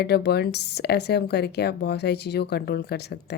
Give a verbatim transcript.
Burns, ऐसे हम करके आप बहुत सारी चीज़ों को कंट्रोल कर सकते हैं।